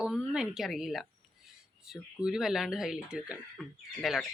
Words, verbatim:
ഒന്നും എനിക്കറിയില്ല. കുരു വല്ലാണ്ട് ഹൈലൈറ്റ് വെക്കണം. എന്തായാലും